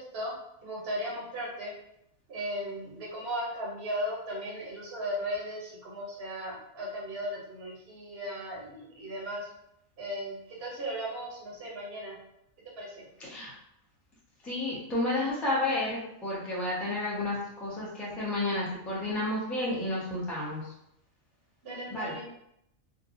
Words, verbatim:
esto y me gustaría mostrarte eh, de cómo ha cambiado también el uso de redes y cómo se ha, ha cambiado la tecnología y, y demás. Eh, ¿qué tal si lo hablamos, no sé, mañana? ¿Qué te parece? Sí, tú me dejas saber porque voy a tener algunas cosas que hacer mañana si coordinamos bien y nos juntamos. Dale, Vale. dale.